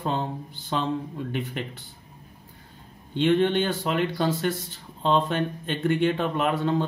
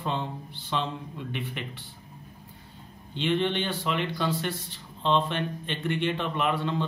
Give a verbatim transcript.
from some defects. Usually a solid consists of an aggregate of large number